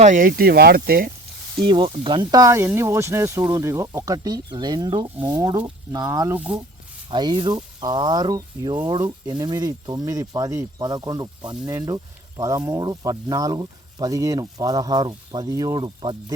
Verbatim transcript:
Eighty వాడితే ఈ గంట ఎన్ని పోసినాయి చూడండి. ఒకటి రెండు మూడు నాలుగు ఐదు ఆరు ఏడు ఎనిమిది తొమ్మిది పది పదకొండు పన్నెండు పదమూడు పద్నాలుగు పదిహేను పదహారు పదిహేడు పద్దెనిమిది